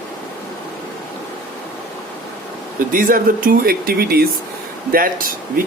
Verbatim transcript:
So these are the two activities that we